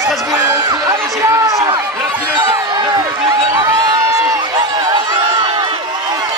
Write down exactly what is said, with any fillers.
Strasbourg est entre la deuxième position. La pilote, la pilote de